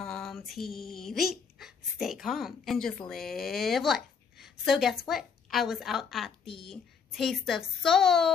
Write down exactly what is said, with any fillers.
Calm T V. Stay calm and just live life. So guess what? I was out at the Taste of Soul